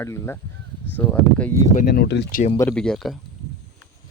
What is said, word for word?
ಮಾಡಲಿಲ್ಲ. ಸೊ ಅದಕ್ಕೆ ಈಗ ಬಂದೆ ನೋಡ್ರಿ ಚೇಂಬರ್ ಬಿಗ್ಯಾಕ.